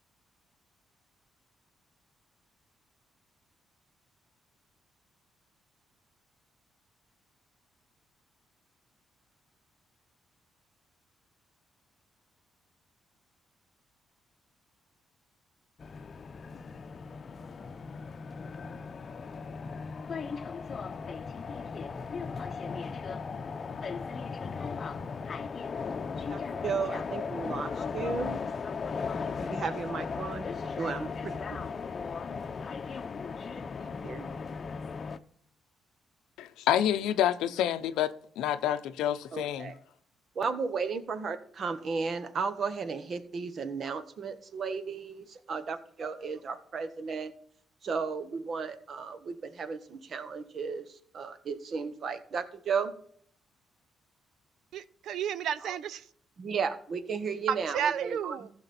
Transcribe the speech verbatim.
欢迎乘坐北京地铁六号线列车。本次列车开往海淀区站方向。I think we lost you. You have your mic on. You want to... I hear you, Doctor Sandy, but not Doctor Josephine. Okay. While we're waiting for her to come in, I'll go ahead and hit these announcements, ladies. Uh, Doctor Joe is our president. So we want, uh, we've been having some challenges. Uh, it seems like, Doctor Joe? You, can you hear me, Doctor Sanders? Yeah, we can hear you I'm now. I'm telling you.